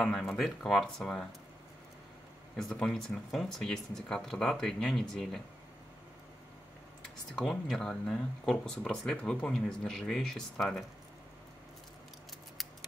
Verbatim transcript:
Данная модель кварцевая. Из дополнительных функций есть индикатор даты и дня недели. Стекло минеральное. Корпус и браслет выполнены из нержавеющей стали.